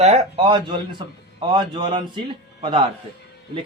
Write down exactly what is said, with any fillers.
है अज्वलन अज्वलनशील पदार्थ।